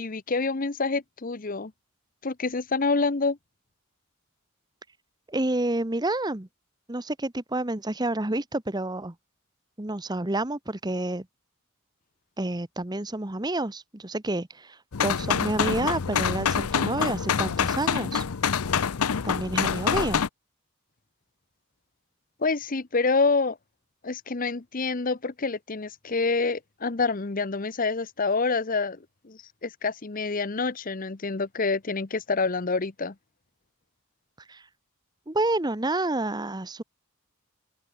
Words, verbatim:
y vi que había un mensaje tuyo. ¿Por qué se están hablando? Eh, mirá, no sé qué tipo de mensaje habrás visto, pero nos hablamos porque eh, también somos amigos. Yo sé que vos sos mi amiga, pero él al ser tu novio hace tantos años, también es amigo mío. Pues sí, pero es que no entiendo por qué le tienes que andar enviando mensajes hasta ahora. O sea, es es casi medianoche. No entiendo que tienen que estar hablando ahorita. Bueno, nada,